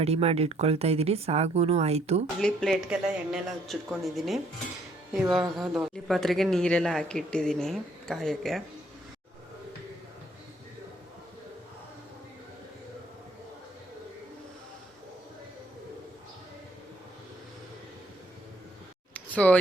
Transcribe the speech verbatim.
Ready ಮಾಡಿ ಇಟ್ಕೊಳ್ತಾ ಇದ್ದೀನಿ. ಸಾಗುನು ಆಯಿತು. ಇಡ್ಲಿ ಪ್ಲೇಟ್ಗೆಲ್ಲ ಎಣ್ಣೆಲ್ಲ ಹಚ್ಚಿಟ್ಕೊಂಡಿದ್ದೀನಿ. ಇವಾಗ ದೋಸೆ ಪಾತ್ರೆಗೆ ನೀರೆಲ್ಲ ಹಾಕಿ ಇಟ್ಟಿದ್ದೀನಿ ಕಾಯಕ್ಕೆ. ಸೊ